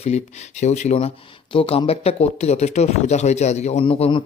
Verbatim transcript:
Philip সেও ছিল না। তো কামব্যাকটা করতে যথেষ্ট সোজা হয়েছে আজকে, অন্য কোনো